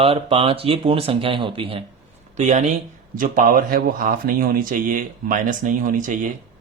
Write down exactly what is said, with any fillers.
चार, पांच ये पूर्ण संख्याएं होती हैं, तो यानी जो पावर है वो हाफ नहीं होनी चाहिए, माइनस नहीं होनी चाहिए,